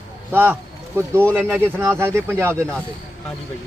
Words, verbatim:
ਤਾਂ ਕੋਈ ਦੋ ਲਾਈਨਾਂ ਜੇ ਸੁਣਾ ਸਕਦੇ ਪੰਜਾਬ ਦੇ ਨਾਂ ਤੇ? ਹਾਂਜੀ ਭਾਈ।